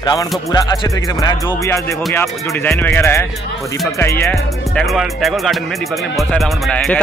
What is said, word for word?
रावण को पूरा अच्छे तरीके से बनाया। जो भी आज देखोगे आप, जो डिजाइन वगैरह है वो दीपक का ही है। टैगोर टैगोर गार्डन में दीपक ने बहुत सारे रावण बनाए हैं।